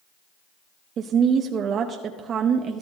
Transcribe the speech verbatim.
His knees were lodged upon a